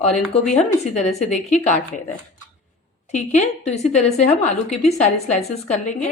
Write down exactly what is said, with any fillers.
और इनको भी हम इसी तरह से देखिए काट ले रहे हैं। ठीक है, तो इसी तरह से हम आलू के भी सारी स्लाइसेस कर लेंगे।